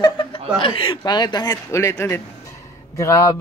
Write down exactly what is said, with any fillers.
Pangit, pangit. Ulit, ulit. Grabe.